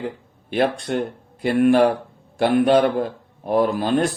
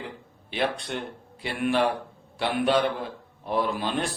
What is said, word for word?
यक्ष, किन्नर, गंधर्व और मनुष्य